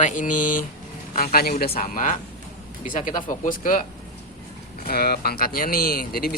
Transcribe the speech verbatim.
Karena ini angkanya udah sama, bisa kita fokus ke uh, pangkatnya nih. Jadi